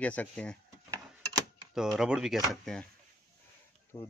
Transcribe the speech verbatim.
कह सकते हैं, तो रबड़ भी कह सकते हैं। तो